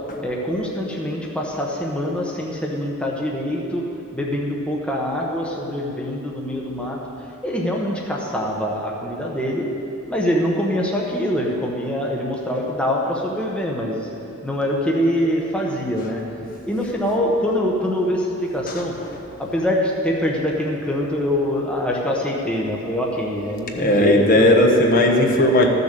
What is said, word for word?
é, constantemente passar semanas sem se alimentar direito, bebendo pouca água, sobrevivendo no meio do mato. Ele realmente caçava a comida dele, mas ele não comia só aquilo, ele comia, ele mostrava que dava para sobreviver, mas não era o que ele fazia, né? E no final, quando eu, quando eu ouvi essa explicação, apesar de ter perdido aquele encanto, eu acho que eu aceitei, né? Eu falei, ok, né? É, a ideia era ser mais informativa.